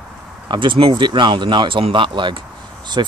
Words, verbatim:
I've just moved it round and now it's on that leg. So if